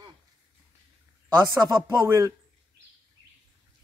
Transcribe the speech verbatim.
Asafa Powell